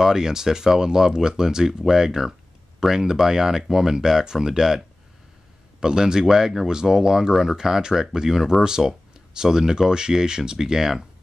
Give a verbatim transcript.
audience that fell in love with Lindsay Wagner, bring the Bionic Woman back from the dead. But Lindsay Wagner was no longer under contract with Universal, so the negotiations began.